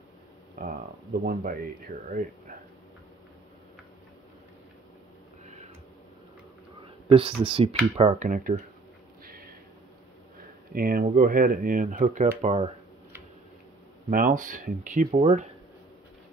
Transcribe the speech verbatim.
uh, the one by eight here, right? This is the C P U power connector. And we'll go ahead and hook up our mouse and keyboard.